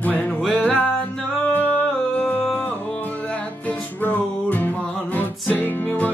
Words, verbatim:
When will I know that this road I'm on will take me where